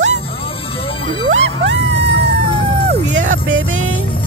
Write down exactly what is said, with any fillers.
Woohoo! Yeah, baby.